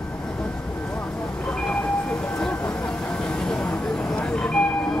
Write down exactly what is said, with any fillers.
(no speech)